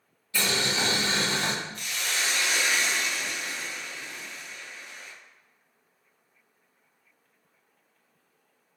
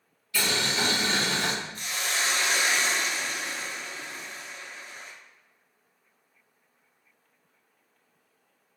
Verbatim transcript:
(no speech)